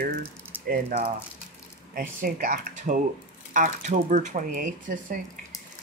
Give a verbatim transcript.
in uh, I think October October twenty-eighth, I think.